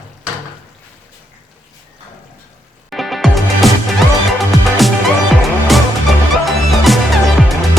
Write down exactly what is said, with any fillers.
(no speech)